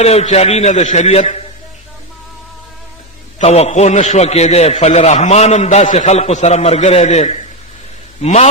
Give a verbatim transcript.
او چاغینه د شریعت توقع نشو کېده. فل رحمانم داسې خلق سره مرګره ده. ما